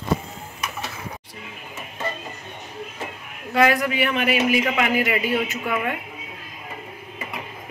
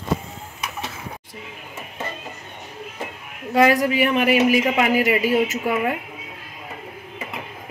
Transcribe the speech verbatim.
Guys अब ये हमारे इमली का पानी रेडी हो चुका हुआ है।